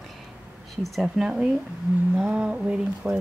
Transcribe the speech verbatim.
She's definitely not waiting for